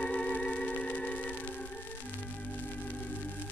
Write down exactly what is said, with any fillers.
(no speech)